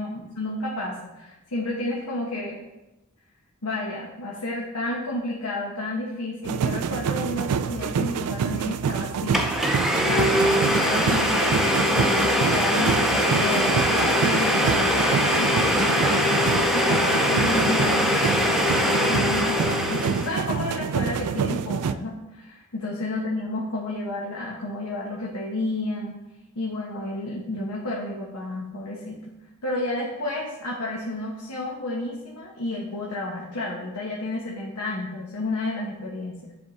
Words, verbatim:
nunca pasa. Siempre tienes como que, vaya, va a ser tan complicado, tan difícil. Yo recuerdo una oportunidad que mi papá también estaba así. ¿Sabes cómo en la escuela le piden cosas, no? Entonces no teníamos cómo llevar, cómo llevar lo que pedían. Y bueno, él, yo me acuerdo de mi papá, pobrecito. Pero ya después apareció una opción buenísima y él pudo trabajar. Claro, ahorita ya tiene setenta años, entonces es una de las experiencias.